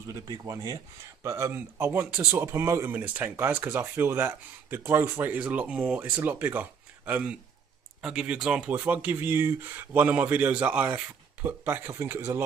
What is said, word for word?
with a big one here, but um I want to sort of promote him in this tank, guys, because I feel that the growth rate is a lot more, it's a lot bigger. um I'll give you an example. If I give you one of my videos that I've put back, I think it was a